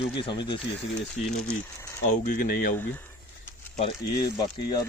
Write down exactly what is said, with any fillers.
ਕਿਉਂਕਿ ਸਮਝਦੇ ਸੀ ਇਸ ਇਸ ਚੀਜ਼ ਨੂੰ ਵੀ ਆਊਗੀ ਕਿ ਨਹੀਂ ਆਊਗੀ, ਪਰ ਇਹ ਬਾਕੀ ਆ